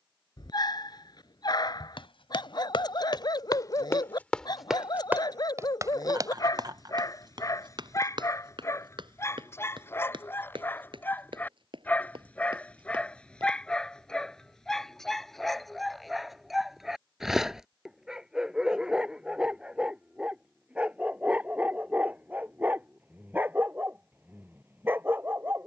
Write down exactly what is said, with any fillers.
(no speech)